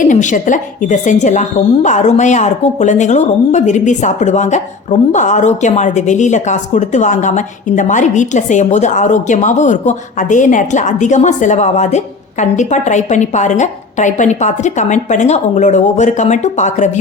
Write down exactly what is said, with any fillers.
நிமிஷத்தில் இதை செஞ்சலாம். ரொம்ப அருமையாக இருக்கும். குழந்தைகளும் ரொம்ப விரும்பி சாப்பிடுவாங்க. ரொம்ப ஆரோக்கியமானது. வெளியில் காசு கொடுத்து வாங்காமல் இந்த மாதிரி வீட்டில் செய்யும்போது ஆரோக்கியமாகவும் இருக்கும். அதே நேரத்தில் அதிகமாக செலவாகாது. கண்டிப்பாக ட்ரை பண்ணி பாருங்கள். ட்ரை பண்ணி பார்த்துட்டு கமெண்ட் பண்ணுங்கள். உங்களோட ஒவ்வொரு கமெண்ட்டும் பார்க்குற